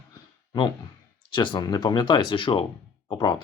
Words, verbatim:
Ну, чесно, не пам'ятаю, що поправте.